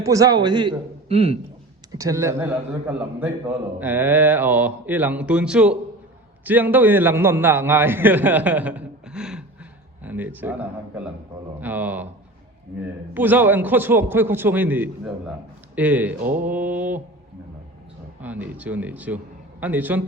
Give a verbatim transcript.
不知道我是嗯，成了。那老师个冷的多了。哎哦，一冷蹲住，这样都有冷暖哪爱了。你这。那还个冷多了。哦。不知道俺扩充快扩充ini。哎哦。啊，你就你就，啊你穿。